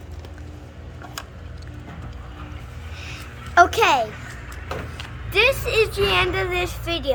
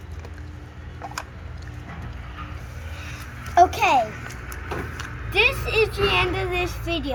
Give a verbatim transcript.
Okay, this is the end of this video.